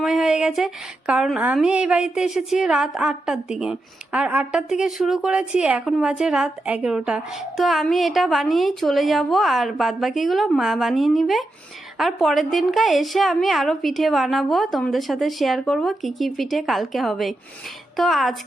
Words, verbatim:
সময় হয়ে গেছে, কারণ আমি এই বাড়িতে এসেছি রাত আটটার দিকে, আর আটটার থেকে শুরু করেছি, এখন বাজে রাত এগারোটা। তো আমি এটা বানিয়েই চলে যাব, আর বাদবাকিগুলো মা বানিয়ে নেবে। আর পরের দিনকা এসে আমি আরও পিঠে বানাবো, তোমাদের সাথে শেয়ার করব কি কি পিঠে কালকে হবে। তো আজ